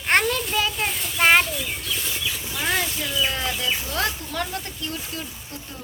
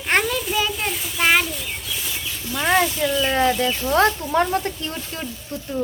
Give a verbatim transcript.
আমি বেঁচে পারি। মাশাআল্লাহ, দেখো তোমার মতো কিউট কিউট পুতুল।